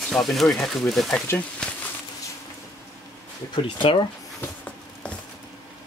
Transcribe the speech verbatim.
So I've been very happy with their packaging. They're pretty thorough.